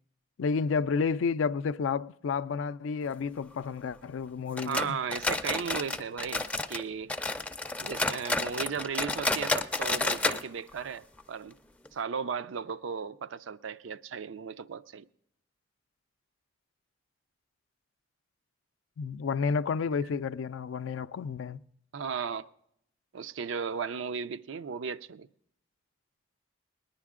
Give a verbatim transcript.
लेकिन जब रिलीज हुई, जब उसे फ्लॉप फ्लॉप बना दी, अभी तो पसंद कर रहे हो मूवी को। हाँ ऐसे कई मूवीज है भाई कि मूवी जब रिलीज होती है तो देखने की बेकार है, पर सालों बाद लोगों को पता चलता है कि अच्छा ये मूवी तो बहुत सही। वन नाइन अकाउंट भी वैसे ही कर दिया ना, वन नाइन अकाउंट ने। हाँ उसकी जो वन मूवी भी थी वो भी अच्छी थी।